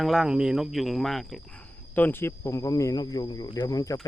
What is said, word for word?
ข้างล่างมีนกยุงมากต้นชิปผมก็มีนกยุงอยู่เดี๋ยวมันจะไป